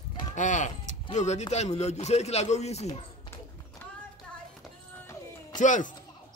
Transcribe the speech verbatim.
mi ò fẹ́ kí táìmù lọ ṣé kí la go win sí twelve.